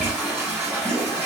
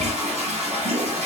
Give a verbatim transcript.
(no speech)